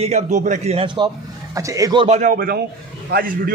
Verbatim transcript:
कि आप दो पे रख के देना इसको आप। अच्छा एक और बात मैं आपको बताऊँ, आज इस वीडियो